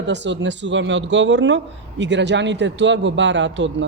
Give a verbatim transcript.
да се однесуваме одговорно и граѓаните тоа го бараат од нас.